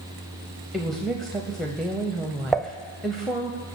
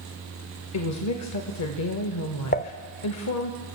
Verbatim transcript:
It was mixed up with her daily home life and formed